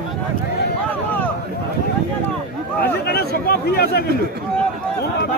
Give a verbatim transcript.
আজকে কেন সভা ফি আছে কিন্তু